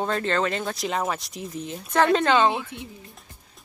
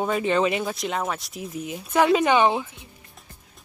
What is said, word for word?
over there when they go chill and watch T V. Tell me now.